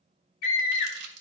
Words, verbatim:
(no speech)